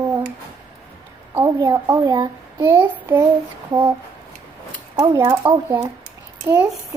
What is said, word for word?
Oh yeah, oh yeah, this is cool. Oh yeah, oh yeah, this